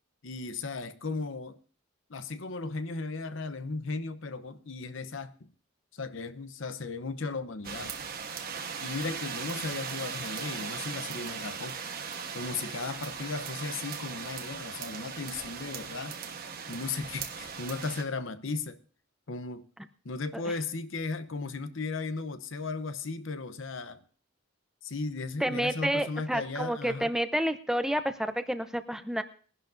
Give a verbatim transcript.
Y, o sea, es como, así como los genios en la vida real, es un genio, pero, con- y es desastre. O sea, que es- o sea, se ve mucho de la humanidad. Y mira que yo no sabía jugar ajedrez, y no sé la serie me atrapó. Como si cada partida fuese así como una guerra, o sea, una tensión de verdad. Y no sé qué, uno hasta se dramatiza. Como, no te puedo decir que es como si no estuviera viendo boxeo o algo así, pero, o sea, sí, de ese- Te ver a esos dos mete, o personajes sea, como callados, que te ajá. mete en la historia a pesar de que no sepas nada.